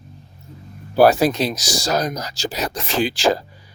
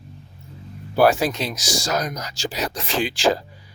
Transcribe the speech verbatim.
by thinking so much about the future